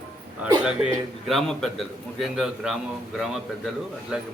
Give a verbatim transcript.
అట్లాగే గ్రామ పెద్దలు, ముఖ్యంగా గ్రామ గ్రామ పెద్దలు అట్లాగే